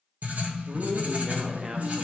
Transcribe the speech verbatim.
Mm, no, absolutely